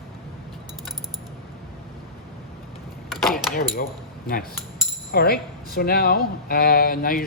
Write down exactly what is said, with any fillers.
Yeah, there we go. Nice. All right. So now, uh, now you're